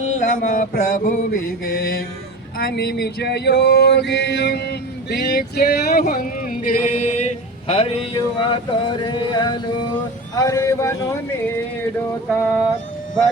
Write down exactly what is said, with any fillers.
ಪ್ರಭುವಿಗೆ ಅನಿಮಿಷ ಯೋಗಿ ದೀಕ್ಷೆ ಹೊಂದಿ ಹರಿಯುವ ತೊರೆಯಲು ಅರಿವನ್ನು ನೀಡುತ್ತಾ